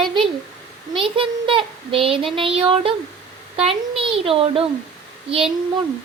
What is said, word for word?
இரவில் மிகுந்த வேதனையோடும் கண்ணீரோடும் என் முன்